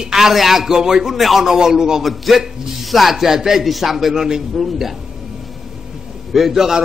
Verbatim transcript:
area agama iku nek ana wong lunga masjid sajadah disampirno ning pundak. Beda karo